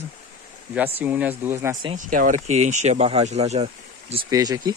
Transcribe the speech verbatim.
já se une as duas nascentes, que é a hora que encher a barragem lá já despeja aqui.